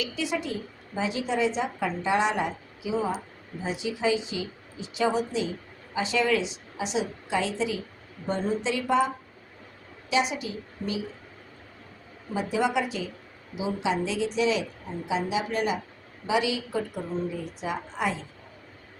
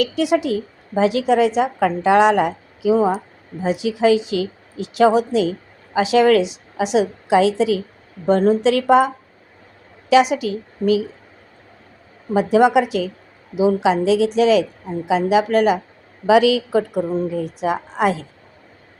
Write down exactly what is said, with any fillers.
एकटीसाठी भाजी करायचा कंटाळा आला किंवा भाजी खायची इच्छा होत नाही अशा वेळेस असं काहीतरी बनवून तरी पहा. त्यासाठी मी मध्यम आकाराचे दोन कांदे घेतलेले आहेत आणि कांदा आपल्याला बारीक कट करून घ्यायचा आहे.